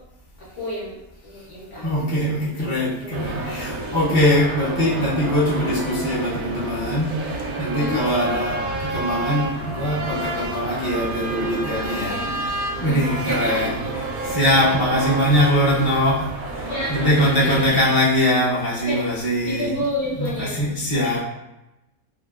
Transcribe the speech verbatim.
aku yang minta. Oke, okay, okay, keren, keren. Oke, okay, berarti nanti gue coba diskusi sama teman-teman. Nanti kalau ada perkembangan, gue kontak teman lagi ya biar lebih detailnya ya. Ini keren. Siap, makasih banyak lo Retno. Nanti kontak-kontakan lagi ya, makasih, makasih. Makasih, siap.